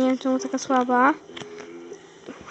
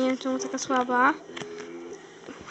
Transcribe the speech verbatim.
Nie wiem czemu taka słaba.